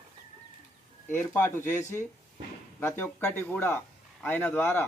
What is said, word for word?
ఏర్పాటు చేసి ప్రతి ఒక్కటి కూడా ఆయన ద్వారా